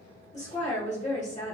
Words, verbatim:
The squire was very sad